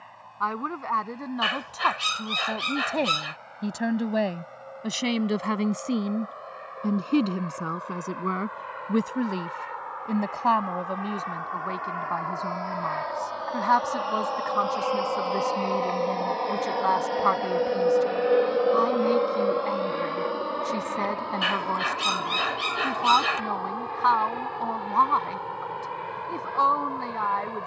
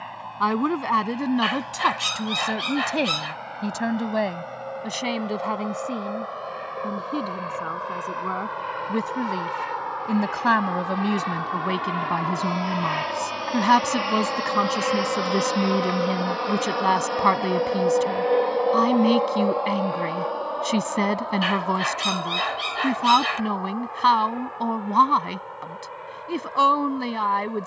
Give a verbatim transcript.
I would have added another touch to a certain tale." He turned away, ashamed of having seen, and hid himself, as it were, with relief, in the clamour of amusement awakened by his own remarks. Perhaps it was the consciousness of this mood in him which at last partly appeased her. "I make you angry," she said, and her voice trembled, "without knowing how or why. If only I would